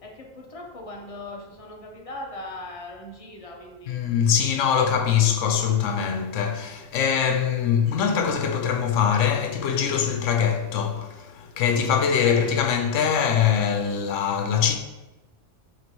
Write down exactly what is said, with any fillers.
È che purtroppo quando ci sono capitata non gira, quindi... Mm, sì, no, lo capisco assolutamente. Ehm, un'altra cosa che potremmo fare è tipo il giro sul traghetto, che ti fa vedere praticamente eh, la, la città